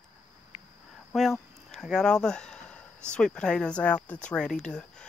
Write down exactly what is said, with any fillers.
Well, I got all the sweet potatoes out that's ready to